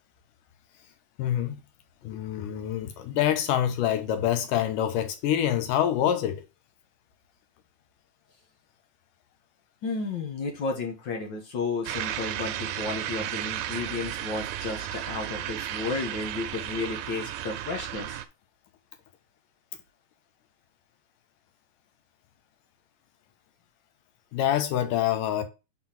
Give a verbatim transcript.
Mhm. Mm, that sounds like the best kind of experience. How was it? Hmm, it was incredible. So simple, but the quality of the ingredients was just out of this world. You could really taste the freshness. That's what I've heard.